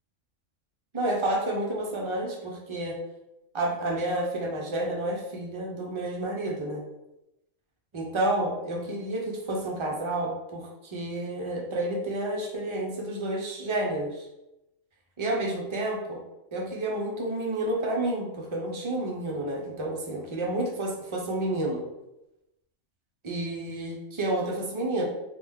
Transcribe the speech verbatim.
Não, eu ia falar que foi muito emocionante porque a, a minha filha mais velha não é filha do meu ex-marido, né? Então, eu queria que fosse um casal porque para ele ter a experiência dos dois gêneros. E ao mesmo tempo, eu queria muito um menino para mim, porque eu não tinha um menino, né? Então, assim, eu queria muito que fosse, fosse um menino e que a outra fosse menina.